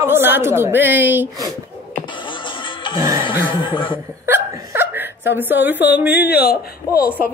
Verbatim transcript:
Olá, salve, tudo galera. Bem? Salve, salve família! Oh, salve